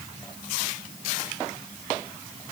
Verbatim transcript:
(no speech)